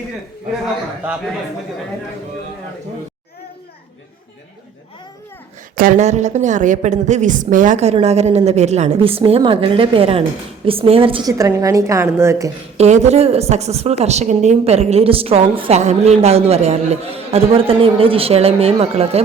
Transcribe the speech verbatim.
കരുണാകരൻ അറിയപ്പെടുന്നത് വിസ്മയ കരുണാകരൻ എന്ന പേരിലാണ്. വിസ്മയ മകളുടെ പേരാണ്. വിസ്മയ വരച്ച ചിത്രങ്ങളാണ് ഈ കാണുന്നതൊക്കെ. ഏതൊരു സക്സസ്ഫുൾ കർഷകൻ്റെയും പിറകിൽ ഒരു സ്ട്രോങ് ഫാമിലി ഉണ്ടാവും എന്ന് പറയാറില്ലേ, അതുപോലെ തന്നെ ഇവിടെ ജിഷേളമ്മയും മക്കളൊക്കെ